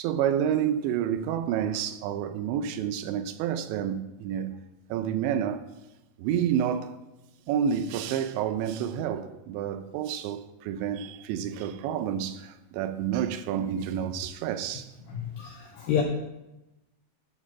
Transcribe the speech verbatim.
So, by learning to recognize our emotions and express them in a healthy manner, we not only protect our mental health but also prevent physical problems that emerge from internal stress. Yeah,